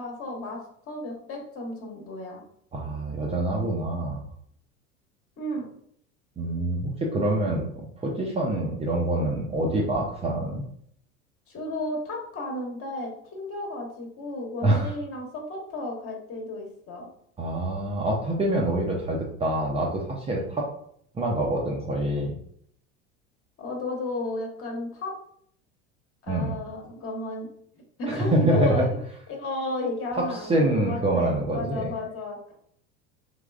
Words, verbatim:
가서 마스터 몇백 점 정도야. 아, 여전하구나. 응. 음, 혹시 그러면 포지션 이런 거는 어디 봐, 그 사람은? 주로 탑 가는데 튕겨가지고 원딜이랑 서포터 갈 때도 있어. 아, 아, 탑이면 오히려 잘 됐다. 나도 사실 탑만 가거든, 거의. 어, 너도 약간 탑, 응. 아, 잠깐만. 약간 이거, 이거 얘기하면 안 돼. 탑신 그거 맞지? 말하는 거지. 맞아, 맞아.